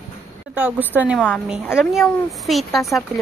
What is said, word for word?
Ito, gusto ni Mami. Alam niyo yung fita sa Pilipinas?